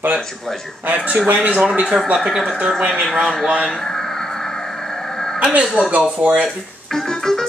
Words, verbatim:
But it's your pleasure. I have two whammies. I want to be careful about picking up a third whammy in round one. I may as well go for it.